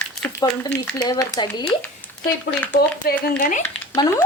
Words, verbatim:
Super ఉంటుంది ఈ flavour తగిలి. సో ఇప్పుడు ఈ పోపు వేగంగానే మనము